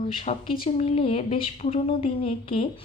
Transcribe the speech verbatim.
সব কিছু মিলিয়ে বেশ পুরনো দিনে কে